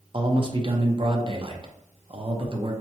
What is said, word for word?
All must be done in broad daylight, all but the work